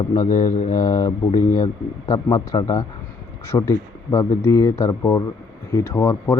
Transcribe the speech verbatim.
আপনাদের পুডিংয়ের তাপমাত্রাটা সঠিকভাবে দিয়ে তারপর হিট হওয়ার পরে